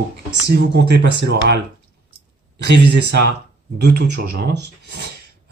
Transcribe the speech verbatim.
Donc, si vous comptez passer l'oral, révisez ça de toute urgence.